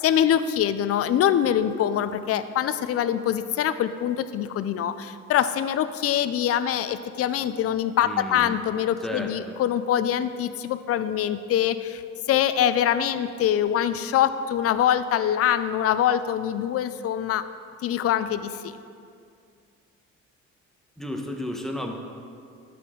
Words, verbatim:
Se me lo chiedono, non me lo impongono, perché quando si arriva all'imposizione a quel punto ti dico di no, però se me lo chiedi a me effettivamente non impatta Mh, tanto, me lo chiedi certo. con un po' di anticipo, probabilmente se è veramente one shot una volta all'anno, una volta ogni due, insomma, ti dico anche di sì. Giusto, giusto, no